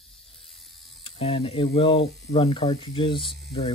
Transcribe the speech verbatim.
And it will run cartridges very